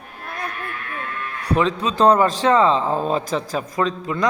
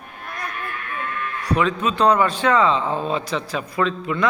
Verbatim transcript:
ফরিদপুর তোমার বাসা? ও আচ্ছা আচ্ছা, ফরিদপুর না?